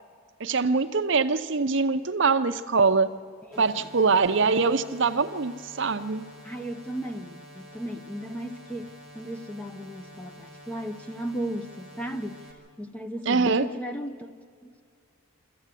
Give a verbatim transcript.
Eu tinha muito medo, assim, de ir muito mal na escola particular. E aí eu estudava muito, sabe? Ah, eu também, eu também. Ainda mais que quando eu estudava na escola particular, eu tinha a bolsa, sabe? Meus pais, assim, nunca Aham. tiveram tanto.